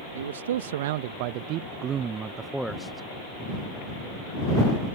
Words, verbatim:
It was still surrounded by the deep gloom of the forest.